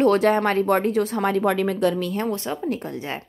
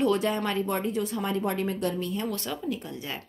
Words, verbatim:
हो जाए, हमारी बॉडी जो हमारी बॉडी में गर्मी है वो सब निकल जाए।